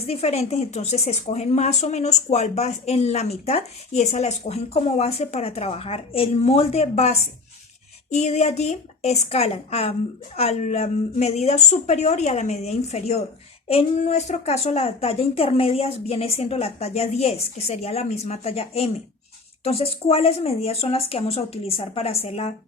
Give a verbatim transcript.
diferentes, entonces escogen más o menos cuál va en la mitad y esa la escogen como base para trabajar el molde base. Y de allí escalan a, a la medida superior y a la medida inferior. En nuestro caso la talla intermedia viene siendo la talla diez, que sería la misma talla M. Entonces, ¿cuáles medidas son las que vamos a utilizar para hacer la